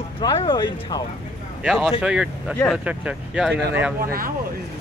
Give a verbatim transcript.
Driver in town. Yeah, I'll show your. I'll yeah. show the tuk tuk. Yeah, and then they have. One hour